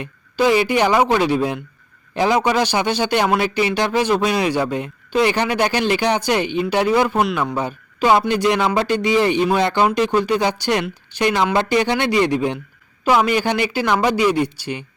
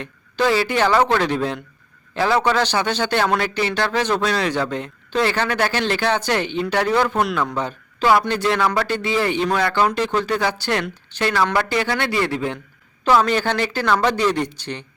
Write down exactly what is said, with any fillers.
তো এটি অ্যালাউ করে দিবেন। অ্যালাউ করার সাথে সাথে এমন একটি ইন্টারফেস ওপেন হয়ে যাবে। তো এখানে দেখেন লেখা আছে এন্টার ইওর ফোন নাম্বার। তো আপনি যে নাম্বারটি দিয়ে ইমো অ্যাকাউন্টটি খুলতে চাচ্ছেন সেই নাম্বারটি এখানে দিয়ে দিবেন। তো আমি এখানে একটি নাম্বার দিয়ে দিচ্ছি।